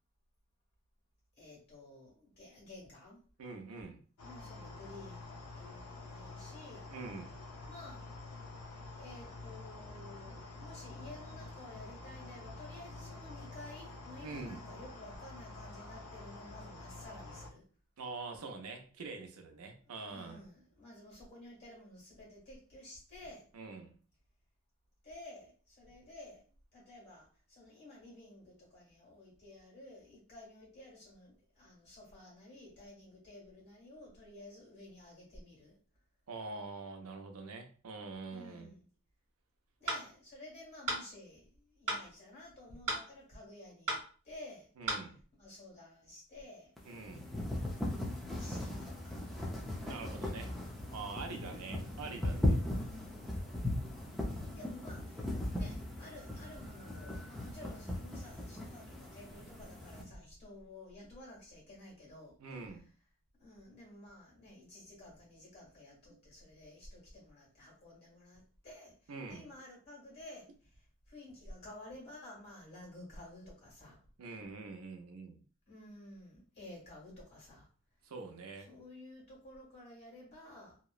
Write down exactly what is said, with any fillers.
えっ、ー、と玄関、うんうん、そのグリーンあるし、うん、まあえっ、ー、ともし家の中をやりたいであればとりあえずそのにかいの今なんかよくわかんない感じになってるのをまずまっさらにする。ああそうね、綺麗にするね。うん、うん、まずそこに置いてあるものすべて撤去して、うん、でそれで例えばその今リビングとかに置いてあるいっかいに置いてあるそのあのソファーなりダイニングテーブルなりをとりあえず上に上げてみる。ああなるほどね。うん、うん、でそれでまあもしいまいちだなと思うんだったら家具屋に行って、うんまあ、相談して、うん、なるほどね。ああありだね、ありだね。を雇わなくちゃいけないけど、うんうん、でもまあねいちじかんかにじかんか雇ってそれで人来てもらって運んでもらって、うん、で今ある家具で雰囲気が変わればまあラグ買うとかさ、うんうんうんうん、うん、絵買うとかさ、そうね、そういうところからやれば